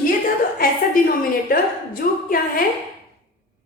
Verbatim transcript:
ये था तो ऐसा डिनोमिनेटर जो क्या है,